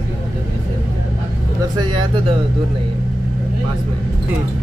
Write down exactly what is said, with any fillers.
उधर से जाए तो दूर नहीं है, पास में।